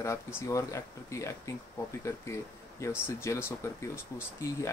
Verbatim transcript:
अगर आप किसी और एक्टर की एक्टिंग कॉपी करके या उससे जेलस होकर के उसको उसकी ही